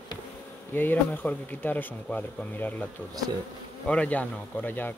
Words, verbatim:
Y ahí era mejor que quitaras un cuadro para mirarla toda. Sí. Ahora ya no, ahora ya